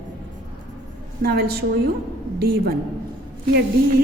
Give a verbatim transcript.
Now I will show you D one. Here D